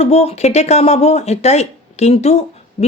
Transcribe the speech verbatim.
করবো, খেটে কামাবো, এটাই কিন্তু